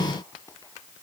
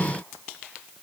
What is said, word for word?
(no speech)